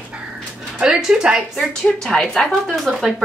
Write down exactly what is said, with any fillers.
Are there two types? There are two types. I thought those looked like